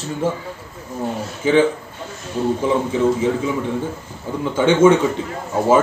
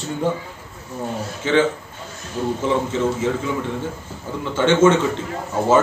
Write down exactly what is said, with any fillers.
ಕೆರೆ ಕಲರ್ ಕೆರೆ ಎರಡು ಕಿಲೋಮೀಟರ್ ಇದೆ. ಅದನ್ನು ತಡೆಗೋಡೆ ಕಟ್ಟಿ ಆ ವಾರ್ಡ್